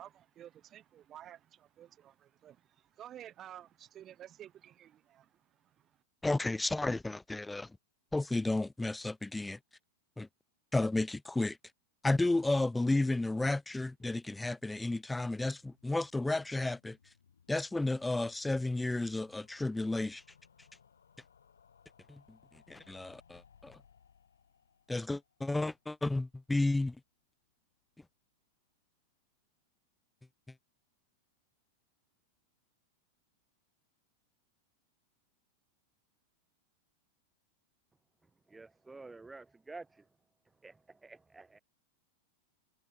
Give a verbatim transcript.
I'm gonna build a temple. Why haven't y'all built it already? But go ahead, um, student. Let's see if we can hear you now. Okay, sorry about that. Uh, hopefully, don't mess up again. I'll try to make it quick. I do uh believe in the rapture, that it can happen at any time, and that's once the rapture happens. That's when the uh seven years of, of tribulation and uh, uh there's going to be Yes, sir. That rapture got you.